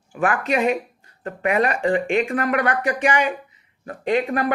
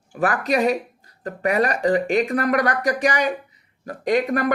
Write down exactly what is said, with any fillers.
वाक्य है। तो पहला एक नंबर वाक्य क्या है? एक नंबर